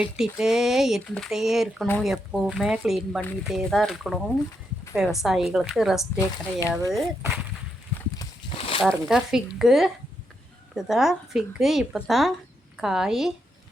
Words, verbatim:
வெட்டிகிட்டே இருந்துகிட்டே இருக்கணும், எப்போவுமே க்ளீன் பண்ணிகிட்டே தான் இருக்கணும். விவசாயிகளுக்கு ரெஸ்ட்டே கிடையாது. பாருங்க ஃபிக்கு, இதுதான் ஃபிக்கு. இப்போ தான் காய்